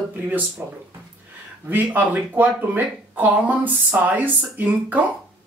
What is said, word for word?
the previous problem. We are required to make common size income